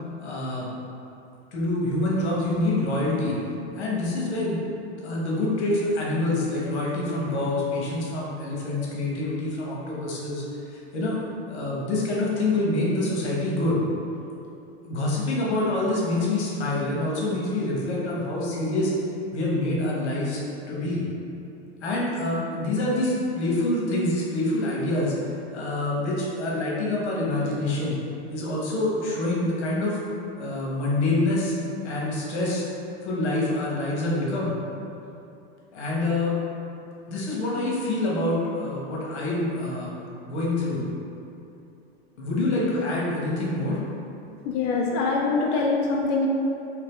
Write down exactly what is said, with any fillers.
uh, to do human jobs, you need loyalty. And this is where uh, the good traits of animals, like loyalty from dogs, patience from elephants, creativity from octopuses, you know, uh, this kind of thing will make the society good. Gossiping about all this makes me smile and also makes me reflect on how serious we have made our lives to be. And uh, these are these playful things, these playful ideas, uh, which are lighting up our imagination, is also showing the kind of uh, mundaneness and stressful life our lives have become. And uh, this is what I feel about uh, what I am uh, going through. Would you like to add anything more? Yes, I want to tell you something